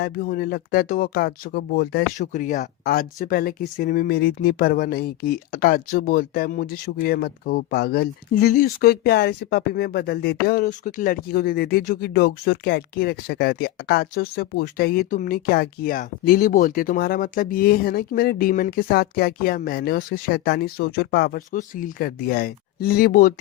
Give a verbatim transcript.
भी होने लगता है तो वो अकात्सु को बोलता है शुक्रिया, आज से पहले किसी ने भी मेरी इतनी परवाह नहीं की। अकात्सु बोलता है मुझे शुक्रिया मत कहो पागल। लिली उसको एक प्यारे से पपी में बदल देती है और उसको एक लड़की को दे देती है जो कि डॉग्स और कैट की रक्षा करती है। अकात्सु उससे पूछता है ये तुमने क्या किया? लिली बोलती है तुम्हारा मतलब ये है ना कि मैंने डीमन के साथ क्या किया? मैंने उसके शैतानी सोच और पावर्स को सील कर दिया है। लिली बोलती